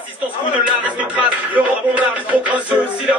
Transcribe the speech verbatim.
Assistance coup de l'aristocrate, le rap on a trop crasseux.